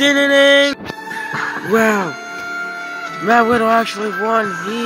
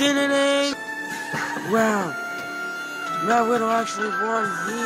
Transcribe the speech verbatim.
Wow. Matt Widow actually won. He